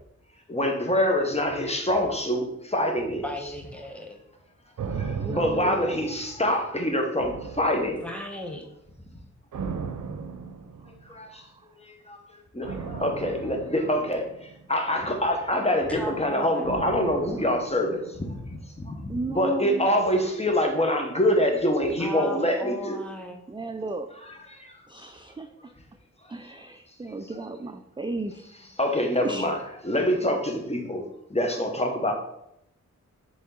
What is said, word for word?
When prayer is not his strong suit, fighting is. Fighting is. But why would he stop Peter from fighting? Right. No, okay, okay. I, I, I, I got a different kind of Holy Ghost. I don't know who y'all service, but it always feel like what I'm good at doing, he won't let me do. Man, look. Get out of my face. Okay, never mind. Let me talk to the people that's going to talk about